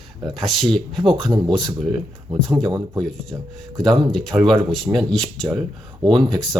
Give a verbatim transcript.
다시 회복하는 모습을 성경은 보여주죠. 그 다음 이제 결과를 보시면 이십 절 온 백성